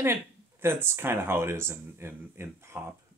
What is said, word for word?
And it, that's kind of how it is in, in, in pop